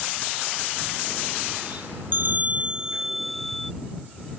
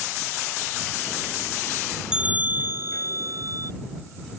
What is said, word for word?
(no speech)